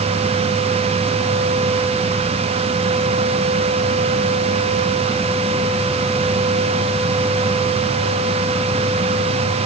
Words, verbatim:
(no speech)